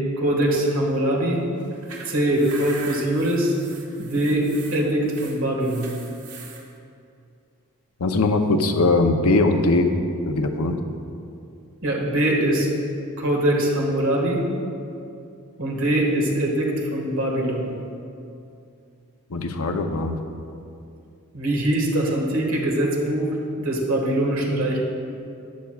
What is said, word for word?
Codex Hammurabi, C. Corpus Juris, D. Edikt von Babylon. Kannst du nochmal kurz äh, B und D wiederholen? Ja, B ist Codex Hammurabi und D ist Edikt von Babylon. Und die Frage war? Wie hieß das antike Gesetzbuch des Babylonischen Reiches?